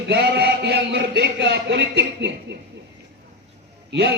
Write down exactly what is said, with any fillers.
negara yang merdeka politiknya, yang